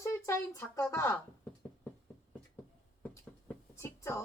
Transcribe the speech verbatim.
실자인 작가가 직접